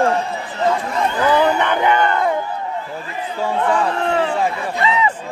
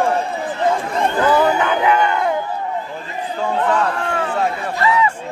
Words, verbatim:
Tojikiston zat, Zagreb Maxim.